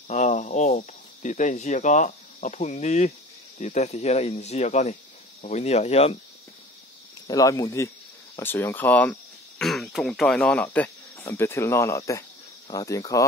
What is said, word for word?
à ô tí tê gì cả à phun đi tí tê thì hiện là in gì cả này với nhiều hiếm lại muốn đi à sử dụng khám trồng trái nó nọ tê làm bê thil nó nọ tê à tiền khám